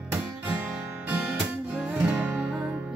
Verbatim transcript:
(no speech)